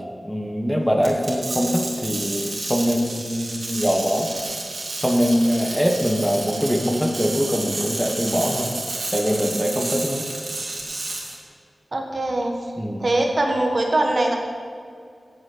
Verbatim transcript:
Nếu mà đã không thích thì không nên gò bó, không nên ép mình vào một cái việc không thích rồi cuối cùng mình cũng sẽ từ bỏ thôi, tại vì mình sẽ không thích nữa. Ok, ừ. Thế tầm cuối tuần này